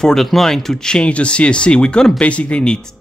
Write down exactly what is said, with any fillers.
port dot nine to change the C A C, we're gonna basically need